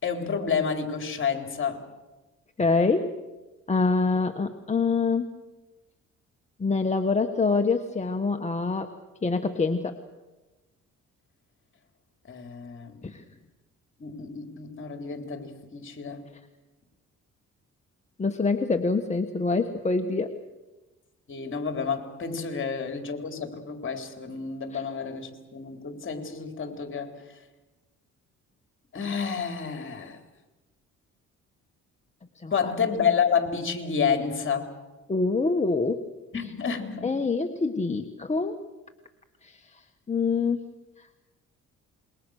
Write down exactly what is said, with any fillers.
È un problema di coscienza. Ok. Ah, ah, ah. Nel laboratorio siamo a piena capienza. Eh, ora diventa difficile. Non so neanche se abbia un senso ormai questa poesia. Sì, no, vabbè, ma penso che il gioco sia proprio questo, che non debbano avere necessariamente un senso, soltanto che... Eh, Possiamo quanto è fare. bella la bicidienza. Uh, e io ti dico, mm,